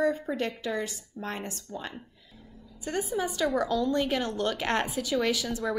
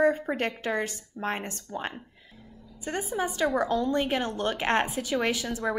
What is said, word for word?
of predictors minus one. So this semester we're only going to look at situations where we